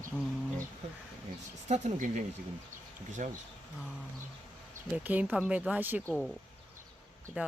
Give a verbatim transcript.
음. 예, 스타트는 굉장히 지금 좋게 잘하고 있습니다. 아, 네, 개인 판매도 하시고 그다음